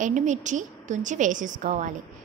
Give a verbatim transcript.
ఎండుమిర్చి తుంచి వేసేసుకోవాలి.